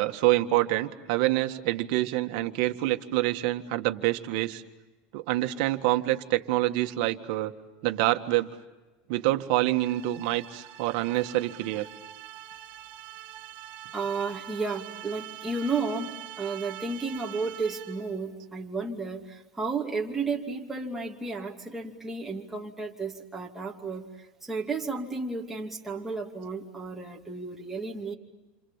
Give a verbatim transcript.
uh, so important. Awareness, education, and careful exploration are the best ways to understand complex technologies like uh, the dark web without falling into myths or unnecessary fear. Uh, yeah, like you know, uh, the thinking about is more. I wonder how everyday people might be accidentally encounter this uh, dark web. So it is something you can stumble upon, or uh, do you really need?